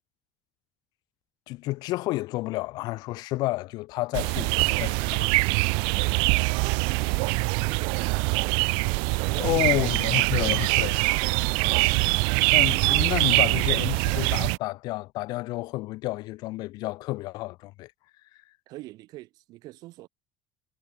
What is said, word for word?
就就之后也做不了了，还是说失败了，就他再复活？哦，原来是那那你把这些 N 七打打掉，打掉之后会不会掉一些装备比较特别好的装备？可以，你可以你可以搜索